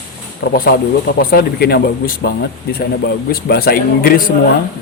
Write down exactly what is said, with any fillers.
proposal dulu. Proposal dibikin yang bagus banget, desainnya bagus, bahasa Inggris semua.